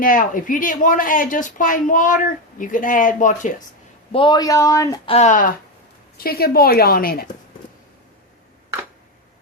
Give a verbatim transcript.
Now, if you didn't want to add just plain water, you can add, watch this, bouillon, uh, chicken bouillon in it.